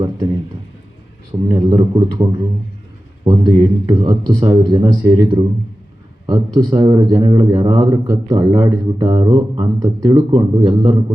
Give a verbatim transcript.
ಬರ್ತೀನಿ ಅಂತ ಸುಮ್ಮನೆ ಎಲ್ಲರೂ ಕುಳಿತುಕೊಂಡ್ರು. ಒಂದು ಎಂಟು ಹತ್ತು ಸಾವಿರ ಜನ ಸೇರಿದರು. ಹತ್ತು ಸಾವಿರ ಜನಗಳಲ್ಲಿ ಯಾರಾದರೂ ಕತ್ತು ಅಳ್ಳಾಡಿಸ್ಬಿಟ್ಟಾರೋ ಅಂತ ತಿಳ್ಕೊಂಡು ಎಲ್ಲರೂ